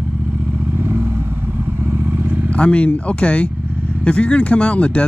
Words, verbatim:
I mean, okay, if you're going to come out in the desert,